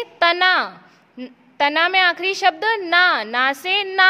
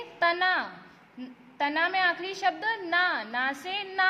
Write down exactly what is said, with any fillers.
तना, तना में आखिरी शब्द ना, ना से ना